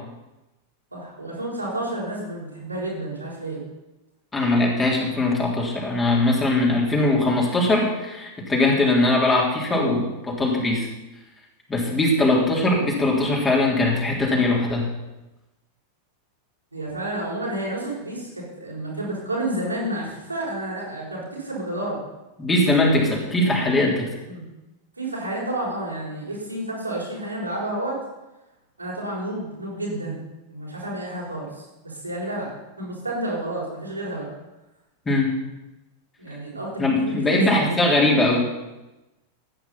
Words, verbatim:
ال ألفين وتسعتاشر الناس بتحبها جدا مش عارف ليه. انا ما لعبتهاش ألفين وتسعتاشر، انا مثلا من ألفين وخمستاشر اتجهت لان انا بلعب فيفا وبطلت بيس. بس بيس تلتاشر بيس تلتاشر فعلا كانت في حتة تانية لوحدها. هي فعلا عموما هي نسخة بيس كانت لما كانت بتقارن زمان مع فيفا، انا لا كانت بتكسب بجدارة. بيس زمان تكسب، فيفا حاليا تكسب. مم. فيفا حاليا طبعا اه يعني اف سي خمسة وعشرين حاليا بلعبها اهوت. انا طبعا نوب نوب جدا، مش عارف اعمل اي حاجة خالص، بس يعني بلعب مستمتع وخلاص مفيش غيرها بقى. مم. يعني الالتيميت انا تيم بقيت فيها صعب. بحسها غريبة أوي.